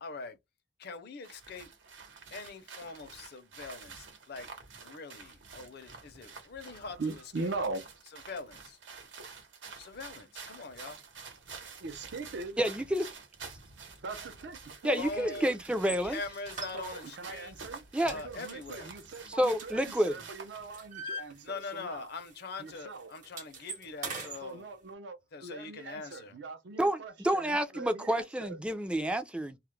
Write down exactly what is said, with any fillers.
All right. Can we escape any form of surveillance? Like, really? Or is it really hard to escape? No. Surveillance. Surveillance. Come on, y'all. Escape it? Yeah, you can. That's the thing. Yeah, you can escape surveillance. Cameras out on the street. Yeah. Uh, everywhere. So, Liquid. No, no, no. I'm trying to. I'm trying to give you that so, no, no, no. so you can answer. Don't don't ask him a question and give him the answer.